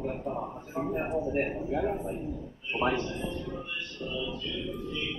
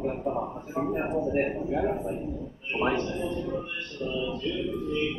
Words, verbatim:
八十分ホームでございます。